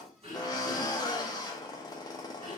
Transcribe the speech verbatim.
(no speech)